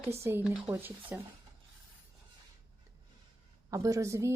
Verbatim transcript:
їй не хочеться, аби розвіяти.